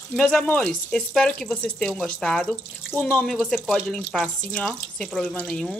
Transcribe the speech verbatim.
Meus amores, espero que vocês tenham gostado. O nome você pode limpar assim, ó, sem problema nenhum.